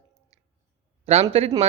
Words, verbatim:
Ramcharit